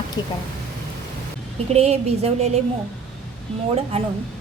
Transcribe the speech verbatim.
ठीक आहे. इकडे भिजवलेले मूग मोड आणून